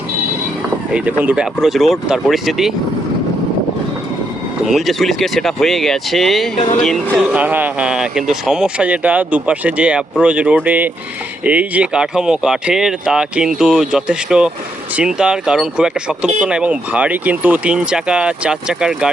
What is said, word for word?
এই দেখুন দুটো অ্যাপ্রোচ রোড, তার পরিস্থিতি। তো মূল যে সুইচ গেট সেটা হয়ে গেছে, কিন্তু হ্যাঁ হ্যাঁ কিন্তু সমস্যা যেটা দুপাশে যে অ্যাপ্রোচ রোডে এই যে কাঠামো কাঠের, তা কিন্তু যথেষ্ট চিন্তার, কারণ খুব একটা শক্তপোক্ত না এবং ভারী কিন্তু তিন চাকা চার চাকার গাড়ি